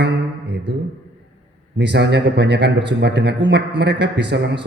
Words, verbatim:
itu misalnya kebanyakan berjumpa dengan umat, mereka bisa langsung